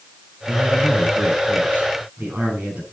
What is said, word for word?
And then again, with with the the army and the